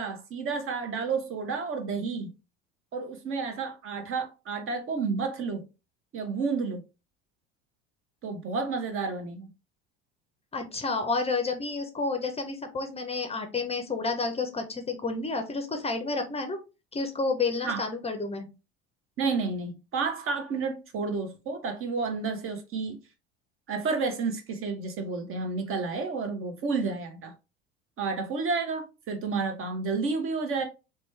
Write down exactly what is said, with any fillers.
सीधा डालो सोडा और दही और उसमें ऐसा आटा आटा को मथ लो या गूंद लो तो बहुत मजेदार बनेगा। अच्छा, और जब भी उसको, जैसे अभी सपोज मैंने आटे में सोडा डाल के उसको अच्छे से गूंद दिया, फिर उसको साइड में रखना है ना कि उसको बेलना हाँ चालू कर दूं मैं? नहीं नहीं नहीं, पाँच सात मिनट छोड़ दो उसको ताकि वो अंदर से उसकी एफरवेसेंस किसे जिसे बोलते हैं हम निकल आए और वो फूल जाए आटा। आटा फूल जाएगा फिर तुम्हारा काम जल्दी भी हो जाए।